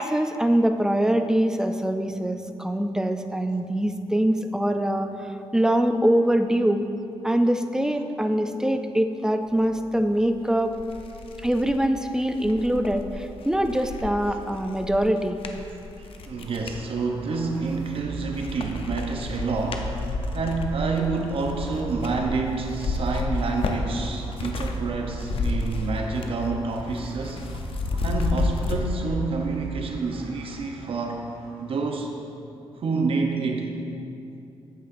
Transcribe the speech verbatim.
Access and the priorities uh, services counters and these things are uh, long overdue, and the state and the state it that must uh, make up everyone's feel included, not just the uh, majority. Yes, so this inclusivity matters a lot, and I would also mandate sign language interprets in major government offices and hospitals so communication is easy for those who need it.